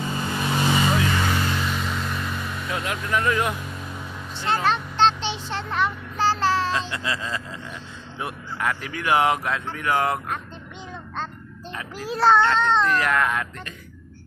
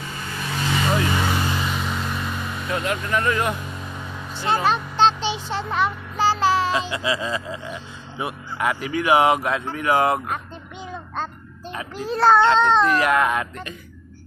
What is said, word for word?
Oy. Shout out na Loy, oh. Shout out tatay, shout out nanay. Ate Bilog, Ate Bilog. Ate Bilog, Ate Bilog. Ate Tia, Ate...